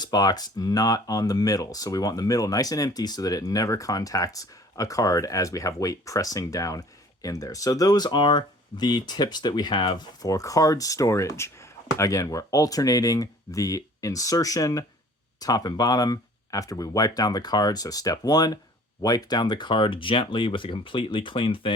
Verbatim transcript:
box, not on the middle. So we want the middle nice and empty so that it never contacts a card as we have weight pressing down in there. So those are the tips that we have for card storage. Again, we're alternating the insertion, top and bottom, after we wipe down the card. So step one, wipe down the card gently with a completely clean thing.